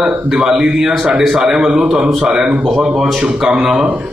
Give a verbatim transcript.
दिवाली दियां साडे सारिਆਂ ਵੱਲੋਂ ਤੁਹਾਨੂੰ ਸਾਰਿਆਂ ਨੂੰ बहुत बहुत शुभकामनावां।